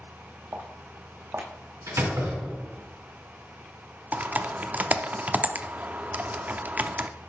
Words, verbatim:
(no speech)